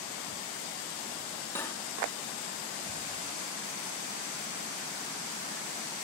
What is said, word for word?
(no speech)